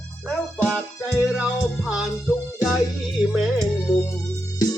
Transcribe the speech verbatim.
แล้วฝากใจเราผ่านทุ่งใยแมงมุม